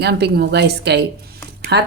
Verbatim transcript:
camping mo guys kay hot